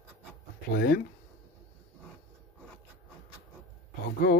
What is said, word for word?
plain. I'll go.